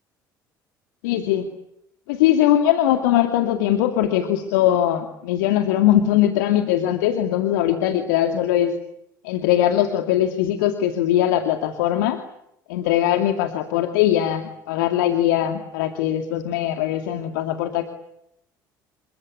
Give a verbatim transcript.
Sí, sí. Pues sí, según yo no va a tomar tanto tiempo porque justo me hicieron hacer un montón de trámites antes, entonces ahorita literal solo es entregar los papeles físicos que subí a la plataforma, entregar mi pasaporte y ya pagar la guía para que después me regresen mi pasaporte.